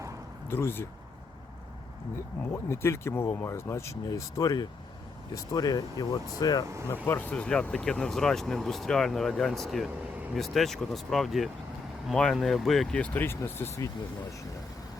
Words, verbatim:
Друзі, не тільки мова має значення, історії. Історія, і оце, на перший взгляд, таке невзрачне індустріальне радянське містечко насправді має неабияке історичне всесвітнє значення.